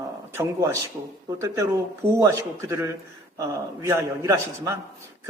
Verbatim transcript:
경고하시고 또 때때로 보호하시고 그들을 위하여 일하시지만